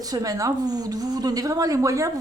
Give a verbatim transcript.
Semaine, hein, vous, vous vous donnez vraiment les moyens. Vous